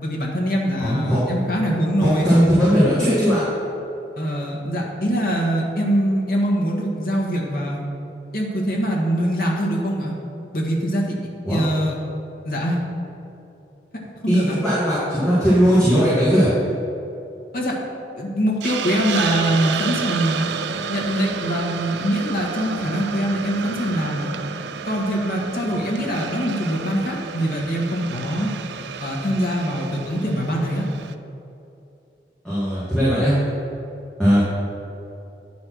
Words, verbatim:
Bởi vì bản thân em là em khá là hướng nội. Ờ, dạ, ý là em em mong muốn được giao việc và em cứ thế mà mình làm thôi được không ạ? Bởi vì thực ra thì wow. uh, dạ không được các bạn bạn chúng ta chuyên môn chỉ nói đấy rồi. Ờ, dạ, mục tiêu của em là sẵn sàng nhận lệnh và miễn là trong khả năng của em em sẵn sàng làm. Còn việc mà trao đổi em nghĩ là đó là một ban khác, vì vậy em không có uh, tham gia vào được ứng tuyển vào ban này ạ. Ờ, thế đây bạn nhé. À,